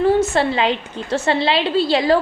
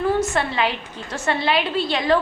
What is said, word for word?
नून sunlight की, तो sunlight भी येलो